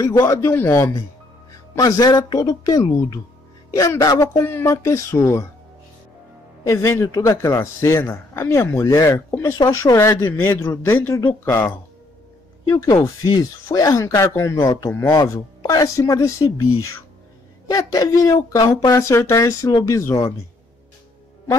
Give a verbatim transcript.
igual a de um homem, mas era todo peludo e andava como uma pessoa. E vendo toda aquela cena, a minha mulher começou a chorar de medo dentro do carro. E o que eu fiz foi arrancar com o meu automóvel para cima desse bicho, e até virei o carro para acertar esse lobisomem.